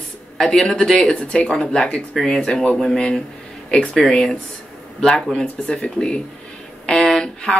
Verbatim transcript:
At the end of the day, it's a take on the black experience and what women experience, black women specifically, and how